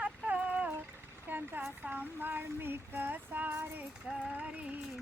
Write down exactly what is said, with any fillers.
त्यांचा सांभाळ मी कसा रे करी.